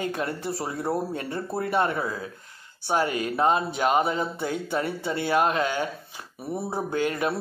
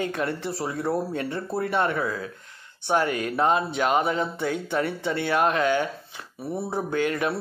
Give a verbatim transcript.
கணித்து சொல்கிறோம் என்று கூறினார்கள். சரி, நான் ஜாதகத்தை தனித்தனியாக மூன்று பேரிடம்